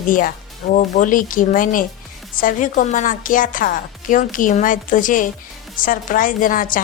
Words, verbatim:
दिया। वो बोली कि मैंने सभी को मना किया था क्योंकि मैं तुझे सरप्राइज़ देना चाह